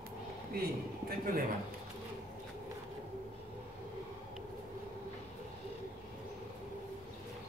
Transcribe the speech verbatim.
Wih, tem problema.